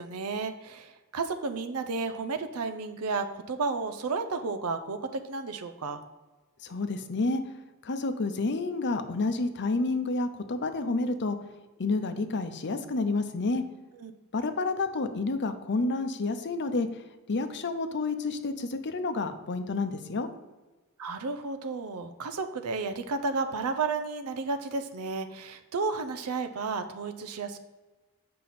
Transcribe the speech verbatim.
よね。家族みんなで褒めるタイミングや言葉を揃えた方が効果的なんでしょうか？そうですね。家族全員が同じタイミングや言葉で褒めると犬が理解しやすくなりますね。うん。バラバラだと犬が混乱しやすいので、リアクションを統一して続けるのがポイントなんですよ。なるほど。家族でやり方がバラバラになりがちですね。どう話し合えば統一しやす